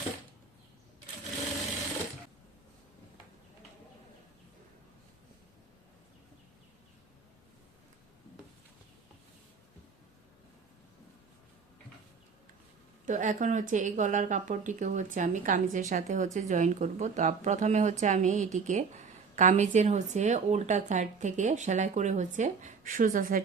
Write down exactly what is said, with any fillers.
তো এখন হচ্ছে এই গলার কাপড়টিকে হচ্ছে আমি কামিজের সাথে হচ্ছে জয়েন করব। তো প্রথমে হচ্ছে আমি এটিকে কামিজের হচ্ছে উল্টা সাইড থেকে সেলাই করে হচ্ছে সোজা সাইড